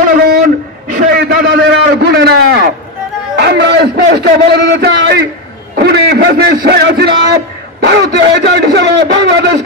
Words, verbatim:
জনগণ সেই দাদাদের আর গুনে না। আমরা স্পষ্ট বলে দিতে চাই, খুনি ফ্যাসিস্ট শেখ হাসিনা ভারতীয় এজেন্ট হিসেবে বাংলাদেশ